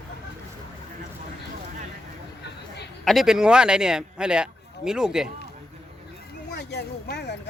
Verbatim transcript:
อันนี้เป็นงัวไหนเนี่ยให้แหละมีลูกดิงัวแยกลูกมากกัน